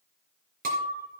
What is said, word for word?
(no speech)